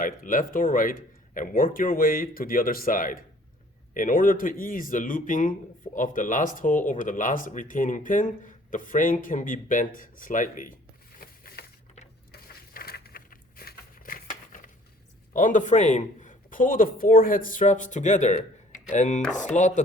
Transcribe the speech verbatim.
left or right, and work your way to the other side. In order to ease the looping of the last hole over the last retaining pin, the frame can be bent slightly. On the frame, pull the four head straps together and slot the